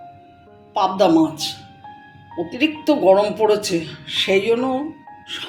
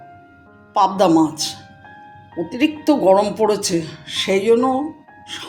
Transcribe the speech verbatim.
পাবদা মাছ। অতিরিক্ত গরম পড়েছে, সেই জন্য